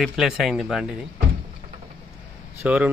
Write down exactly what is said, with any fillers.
replace అయింది బండిది showroom